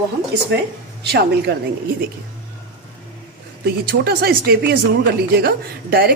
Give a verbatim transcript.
वो हम इसमें शामिल कर देंगे। ये देखिए, तो ये छोटा सा स्टेप ये जरूर कर लीजिएगा, डायरेक्ट